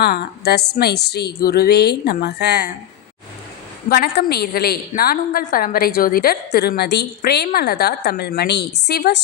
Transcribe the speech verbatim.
தஸ்மை ஸ்ரீ குருவே நமக. வணக்கம் நேயர்களே, நான் உங்கள் பரம்பரை ஜோதிடர் திருமதி பிரேமலதா தமிழ்மணி. சிவ